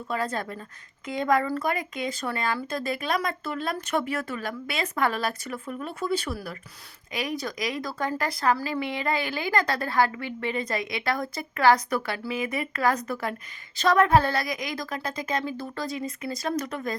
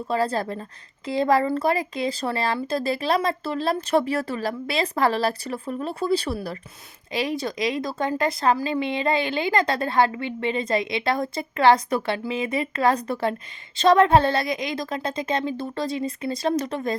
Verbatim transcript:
করা যাবে না। কে বারণ করে, কে শোনে? আমি তো দেখলাম আর তুললাম, ছবিও তুললাম, বেশ ভালো লাগছিলো, ফুলগুলো খুবই সুন্দর। এই যে এই দোকানটার সামনে মেয়েরা এলেই না তাদের হার্টবিট বেড়ে যায়। এটা হচ্ছে ক্রাশ দোকান, মেয়েদের ক্রাশ দোকান, সবার ভালো লাগে। এই দোকানটা থেকে আমি দুটো জিনিস কিনেছিলাম, দুটো